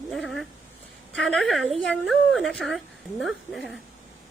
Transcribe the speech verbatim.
นะคะทานอาหารหรือยังเนาะนะคะเนาะนะคะ